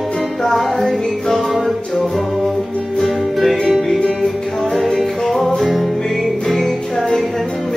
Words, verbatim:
ตายก่อนจบไม่มีใครขอไม่มีใครเห็น